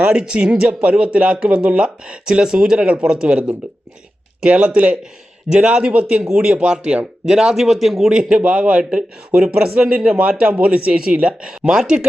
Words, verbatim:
അടിച്ച് ഇഞ്ച പരുവത്തിലാക്കുമെന്നുള്ള ചില സൂചനകൾ പുറത്തു വരുന്നുണ്ട്. കേരളത്തിലെ ജനാധിപത്യം കൂടിയ പാർട്ടിയാണ്. ജനാധിപത്യം കൂടിയതിൻ്റെ ഭാഗമായിട്ട് ഒരു പ്രസിഡന്റിനെ മാറ്റാൻ പോലും ശേഷിയില്ല. മാറ്റി